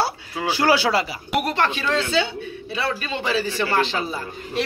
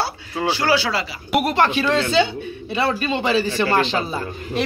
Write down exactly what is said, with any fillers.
ষোলোশো টাকা। ঘুঘু পাখি রয়েছে, এটা ডিমও পেড়ে দিছে মাশাআল্লাহ।